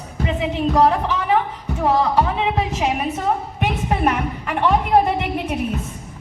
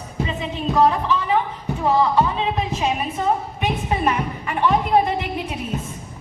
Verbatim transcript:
Presenting God of honor to our Honorable Chairman Sir, Principal Ma'am and all the other dignitaries.